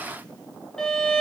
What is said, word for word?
(no speech)